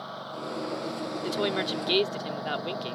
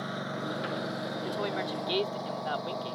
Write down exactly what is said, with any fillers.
The toy merchant gazed at him without winking.